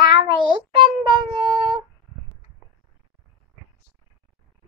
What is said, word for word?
பாவையை கண்டது.